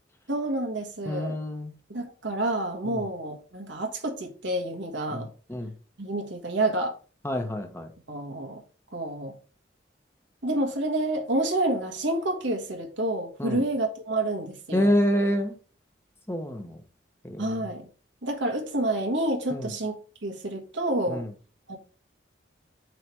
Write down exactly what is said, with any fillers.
そうなんでうーす。ん。だから、うん。もう、なんかあちこち行って弓うん。が、うん。弓というか矢が、はいはいはい。こう、こうでもそれで面白いのが深呼吸するとうん。震えが止まるんですへよ。え、そうなの。へえ。はい。だから打つ前にちょっとうん。深呼吸すると、うん。